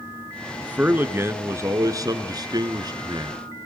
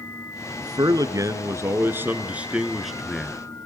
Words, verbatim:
Ferlingham was always some distinguished man.